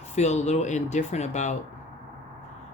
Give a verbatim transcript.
feel a little indifferent about